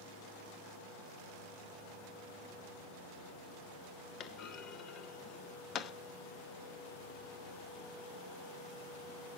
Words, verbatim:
(no speech)